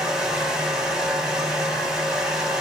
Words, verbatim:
(no speech)